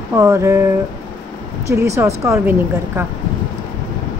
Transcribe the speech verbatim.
और chilli sauce का और विनेगर का।